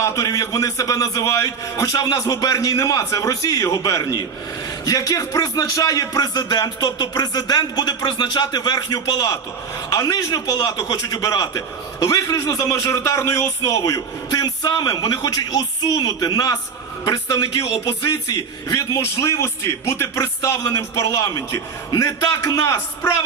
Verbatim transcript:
як вони себе називають, хоча в нас губерній нема, це в Росії губернії, яких призначає президент, тобто президент буде призначати верхню палату, а нижню палату хочуть обирати виключно за мажоритарною основою. Тим самим вони хочуть усунути нас, представників опозиції, від можливості бути представленим в парламенті. Не так нас, справа